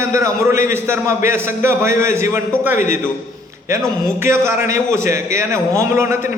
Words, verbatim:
અંદર અમરોલી વિસ્તારમાં બે સગા ભાઈઓએ જીવન ટૂંકાવી દીધું. એનું મુખ્ય કારણ એવું છે કે એને હોમ લોન હતી ને